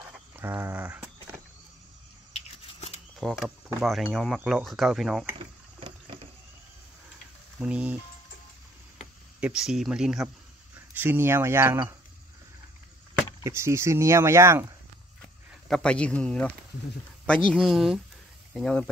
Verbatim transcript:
อ่าพอกับผู้บ่าวไทยเงามักเลาะคือเก้าพี่น้องมื้อนี้ เอฟ ซี มาลินครับซื้อเนียมาย่างเนาะ เอฟ ซี ซื้อเนียมาย่างกับปลายี่หือเนาะปลายี่หือไทยเงา